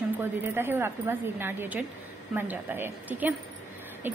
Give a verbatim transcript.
को दे देता है और आपके पास इग्नार्ट एजेंट बन जाता है। ठीक है,